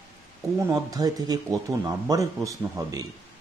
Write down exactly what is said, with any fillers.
কোন অধ্যায় থেকে কত নাম্বারের প্রশ্ন হবে